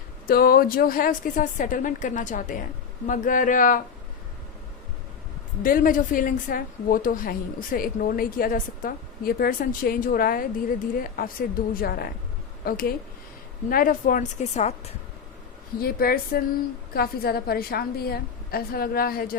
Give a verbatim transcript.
तो जो है उसके साथ सेटलमेंट करना चाहते हैं, मगर दिल में जो फीलिंग्स है वो तो है ही, उसे इग्नोर नहीं किया जा सकता। ये पर्सन चेंज हो रहा है, धीरे धीरे आपसे दूर जा रहा है। ओके, नाइट ऑफ वॉन्ड्स के साथ ये पर्सन काफ़ी ज़्यादा परेशान भी है। ऐसा लग रहा है